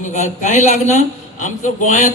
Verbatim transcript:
काय लागणार आमचं गोंयात